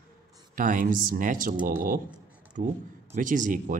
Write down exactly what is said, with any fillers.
times natural log of two, which is equal